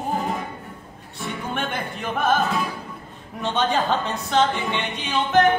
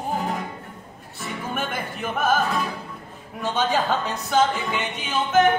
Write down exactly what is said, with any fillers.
Si tú me ves llorar, no vayas a pensar en que yo